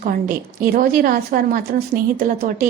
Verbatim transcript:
కోండి. ఈరోజు ఈ రాశి వారు మాత్రం స్నేహితులతోటి